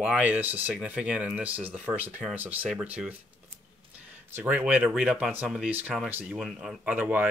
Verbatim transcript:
why this is significant, and this is the first appearance of Sabretooth. It's a great way to read up on some of these comics that you wouldn't otherwise